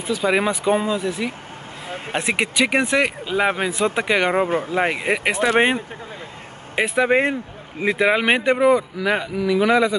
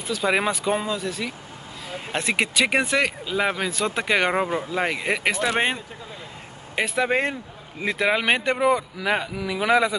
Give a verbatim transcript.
Estos para ir más cómodos y así. Así que chéquense la benzota que agarró, bro. Like, esta ven, esta ven, literalmente, bro, na, ninguna de las